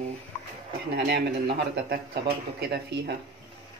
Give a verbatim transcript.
احنا هنعمل النهارده تكه برضو كده فيها